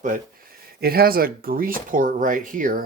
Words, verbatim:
but it has a grease port right here.